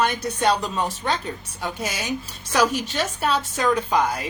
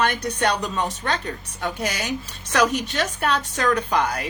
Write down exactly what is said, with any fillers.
wanted to sell the most records, okay? So he just got certified